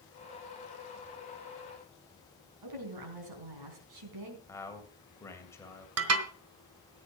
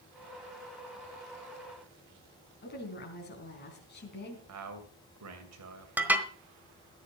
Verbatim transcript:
Opening her eyes at last, she begged, "Our grandchild."